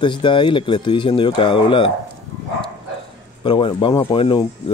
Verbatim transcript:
esta cita de ahí, la que le estoy diciendo yo, queda doblada. Pero bueno, vamos a ponerlo un